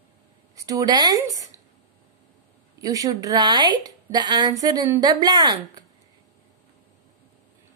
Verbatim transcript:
Students, you should write the answer in the blank.